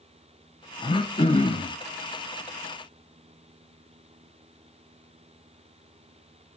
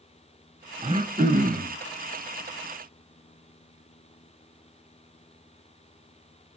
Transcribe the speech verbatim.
(no speech)